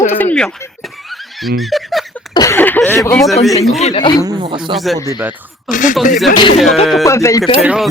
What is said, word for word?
Entraîne-moi. Eh, vous avez... On va s'en pour débattre. Vous avez euh, des préférences